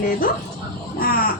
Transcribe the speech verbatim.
లేదు